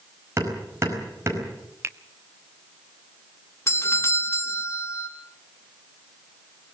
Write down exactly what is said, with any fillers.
(no speech)